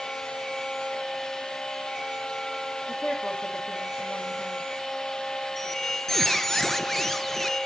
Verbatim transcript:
Be careful, Tychicus, the morning comes.